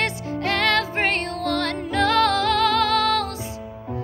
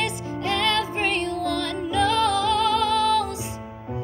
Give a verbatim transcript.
everyone knows